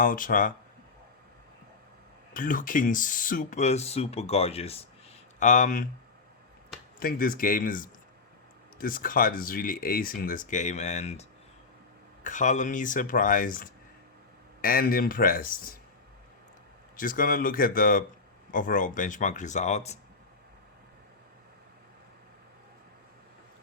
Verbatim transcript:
Ultra, looking super super gorgeous. um I think this game is this card is really acing this game, and color me surprised and impressed. Just gonna look at the overall benchmark results.